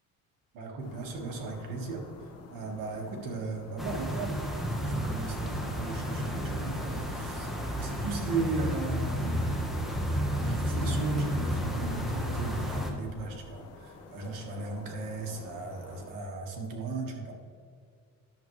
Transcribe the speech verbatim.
Bah écoute, bien sûr, bien sûr, avec plaisir. Euh, bah écoute, euh, bah, moi, déjà, je vais commencer par échanger avec toi. C'est tout ce qui est euh, manifestation que j'ai fait dans les plages, tu vois. Par exemple, je suis allé en Grèce, à, à, à Santorin, tu vois.